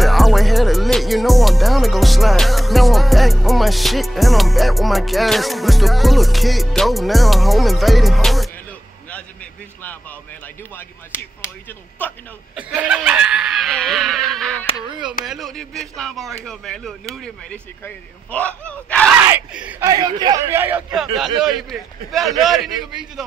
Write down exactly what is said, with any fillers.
I went had a lick, you know I'm down to go slide. Now I'm back on my shit and I'm back with my gas. Used to pull a kid though, now I'm home invading. Man, look, I just met bitch slime ball, man. Like, this why I get my shit from. You just don't fucking know. For real, man. Look, this bitch slime ball right here, man. Look, nudie, man. This shit crazy. Fuck. I ain't gonna kill me. I ain't gonna kill me. I love you, bitch. I love this nigga, bitch.